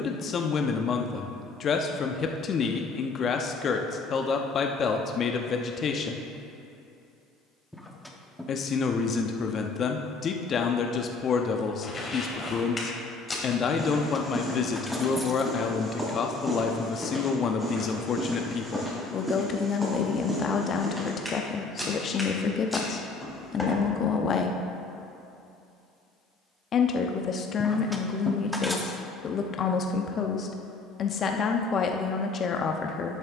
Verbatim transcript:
noted some women among them, dressed from hip to knee in grass skirts held up by belts made of vegetation. I see no reason to prevent them. Deep down they're just poor devils, these baboons, and I don't want my visit to Duravora Island to cost the life of a single one of these unfortunate people. We'll go to the young lady and bow down to her together, so that she may forgive us, and then we'll go away. Entered with a stern and gloomy face that looked almost composed, and sat down quietly on the chair offered her.